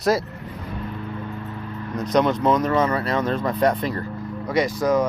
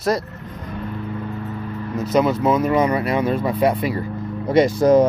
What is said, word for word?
That's it. And then someone's mowing the lawn right now, and there's my fat finger. Okay, so